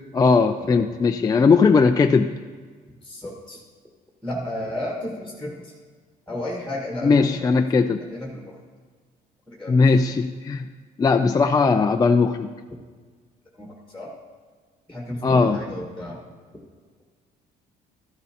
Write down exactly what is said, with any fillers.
اه فهمت ماشي، يعني انا مخرج ولا كاتب؟ بالظبط. لا آه، اكتب في سكريبت او اي حاجه، لا المخرج. ماشي انا الكاتب. خلينا في المخرج. المخرج قوي. ماشي. لا بصراحة ابقى المخرج. المخرج صح، تحكم في كل اه. حاجه وبتاع.